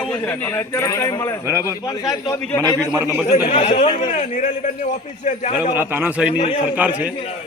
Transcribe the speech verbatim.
બરાબર. આ તાનાશાહીની સરકાર છે.